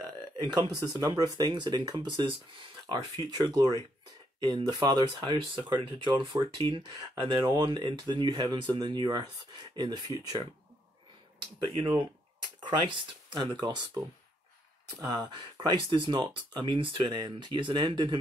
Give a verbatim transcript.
encompasses a number of things. It encompasses our future glory in the Father's house, according to John fourteen, and then on into the new heavens and the new earth in the future. But you know, Christ and the gospel. Uh, Christ is not a means to an end. He is an end in himself.